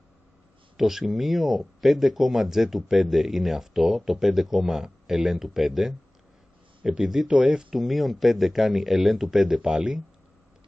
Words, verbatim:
Το σημείο πέντε τζι του πέντε είναι αυτό, το πέντε ln του πέντε. Επειδή το f του μείον πέντε κάνει ln του πέντε πάλι,